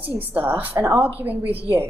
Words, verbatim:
stuff and arguing with you